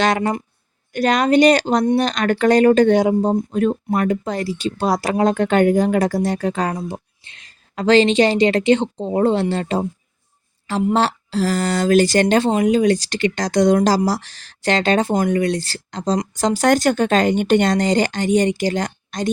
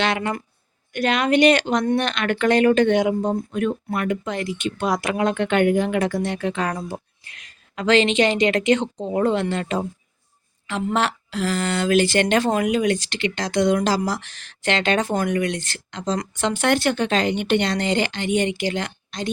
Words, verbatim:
കാരണം രാവിലെ വന്ന് അടുക്കളയിലോട്ട് കയറുമ്പം ഒരു മടുപ്പായിരിക്കും പാത്രങ്ങളൊക്കെ കഴുകാൻ കിടക്കുന്നതൊക്കെ കാണുമ്പോൾ. അപ്പോൾ എനിക്ക് അതിൻ്റെ ഇടയ്ക്ക് കോൾ വന്നു കേട്ടോ. അമ്മ വിളിച്ച്, എൻ്റെ ഫോണിൽ വിളിച്ചിട്ട് കിട്ടാത്തത് കൊണ്ട് അമ്മ ചേട്ടയുടെ ഫോണിൽ വിളിച്ച്. അപ്പം സംസാരിച്ചൊക്കെ കഴിഞ്ഞിട്ട് ഞാൻ നേരെ അരി അരിക്കല അരി